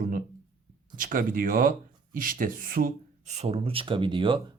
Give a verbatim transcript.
sorunu çıkabiliyor. İşte su sorunu çıkabiliyor.